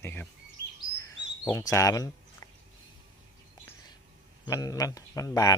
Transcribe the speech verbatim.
นี่ครับองศามันมันมันมันบาน